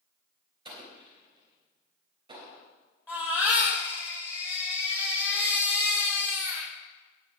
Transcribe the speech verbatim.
(no speech)